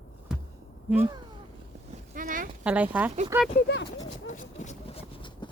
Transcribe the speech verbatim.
หืมนะนะอะไรคะเป็นก้อนที่ได้